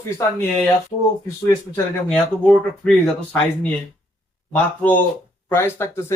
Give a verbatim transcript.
পিস্তান নিয়ে এত কিছু স্পেশালিটি এবং এত বড় একটা ফ্রিজ এত সাইজ নিয়ে মাত্র প্রাইস থাকতেছে